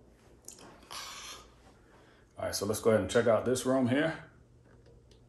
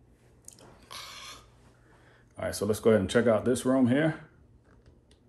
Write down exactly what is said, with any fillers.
All right, so let's go ahead and check out this room here.